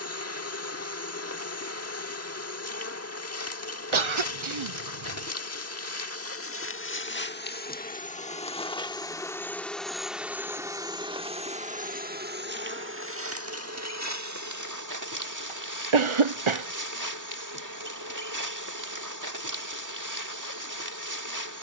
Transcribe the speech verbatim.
(no speech)